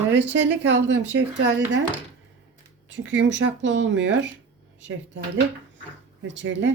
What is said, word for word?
Reçellik aldığım şeftaliden, çünkü yumuşaklı olmuyor şeftali reçeli.